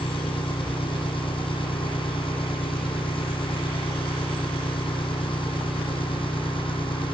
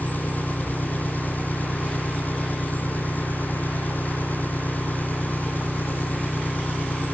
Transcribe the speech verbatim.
(no speech)